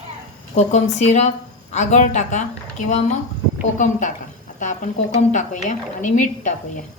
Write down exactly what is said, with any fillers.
कोकम syrup आगळ टाका किंवा मग कोकम टाका. आता आपण कोकम टाकूया आणि मीठ टाकूया.